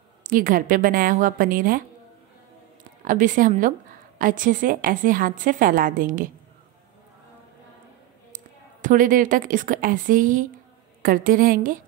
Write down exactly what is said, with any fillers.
ये घर पे बनाया हुआ पनीर है। अब इसे हम लोग अच्छे से ऐसे हाथ से फैला देंगे। थोड़ी देर तक इसको ऐसे ही करते रहेंगे